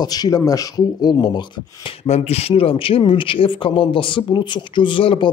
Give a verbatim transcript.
satışı ilə məşğul olmamaqdır. Mən düşünürəm ki, Mülk F komandası bunu çox gözəl